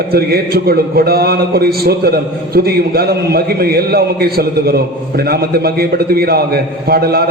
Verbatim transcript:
ஏற்றுக்கொள்ளும் கொடான குறை சோத்திரம் துதியும் கனம் மகிமை எல்லாம் உமக்கே செலுத்துகிறோம். நாமத்தை மகிமைப்படுத்துவீராக. பாடல்